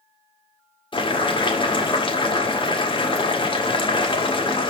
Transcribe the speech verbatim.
(no speech)